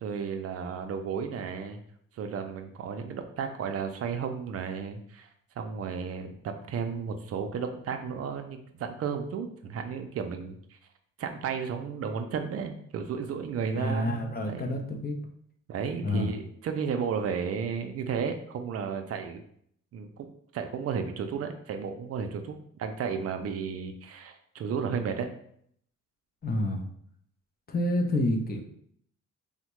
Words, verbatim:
rồi là đầu gối này, rồi là mình có những cái động tác gọi là xoay hông này, xong rồi tập thêm một số cái động tác nữa như giãn cơ một chút, chẳng hạn như kiểu mình chạm tay xuống đầu ngón chân đấy, kiểu duỗi duỗi người ra À rồi, cái đấy. đó tôi biết. Đấy Ờ. thì trước khi chạy bộ là phải như thế, không là chạy cũng chạy cũng có thể bị chuột rút đấy, chạy bộ cũng có thể chuột rút, đang chạy mà bị chuột rút là hơi mệt đấy. Ờ. Thế thì kiểu